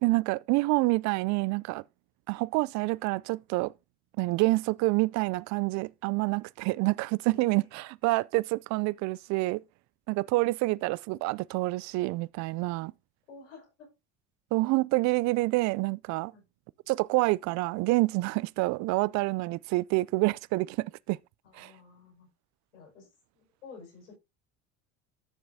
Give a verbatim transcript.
で、なんか日本みたいになんかあ歩行者いるからちょっと何減速みたいな感じあんまなくて、なんか普通にみんなバーって突っ込んでくるし、なんか通り過ぎたらすぐバーって通るしみたいな、そう本当ギリギリでなんかちょっと怖いから現地の人が渡るのについていくぐらいしかできなくて。ああ、いや、私そうですね。ちょっと